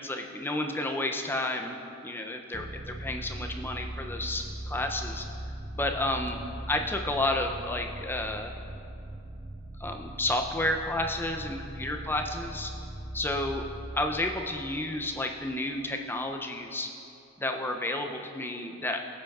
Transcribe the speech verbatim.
It's like no one's gonna waste time, you know, if they're if they're paying so much money for those classes. But um, I took a lot of like uh, um, software classes and computer classes, so I was able to use like the new technologies that were available to me that